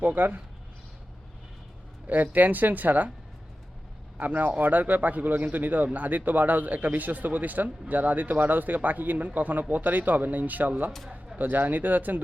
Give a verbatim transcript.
প্রকার টেনশন ছাড়া আপনারা অর্ডার করে পাখিগুলো কিন্তু নিতে পারবেন। আদিত্য বার্ড হাউস একটা বিশ্বস্ত প্রতিষ্ঠান, যারা আদিত্য বার্ড হাউস থেকে পাখি কিনবেন কখনো প্রতারিত হবেন না ইনশাআল্লাহ। তো যারা নিতে যাচ্ছেন